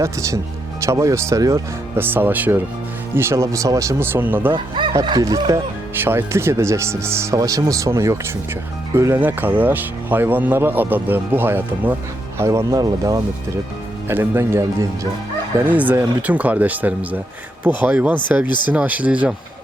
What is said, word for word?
Hayat için çaba gösteriyor ve savaşıyorum. İnşallah bu savaşımın sonuna da hep birlikte şahitlik edeceksiniz. Savaşımın sonu yok çünkü. Ölene kadar hayvanlara adadığım bu hayatımı hayvanlarla devam ettirip elimden geldiğince beni izleyen bütün kardeşlerimize bu hayvan sevgisini aşılayacağım.